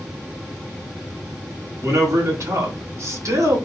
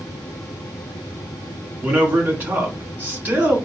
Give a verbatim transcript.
Went over in a tub. Still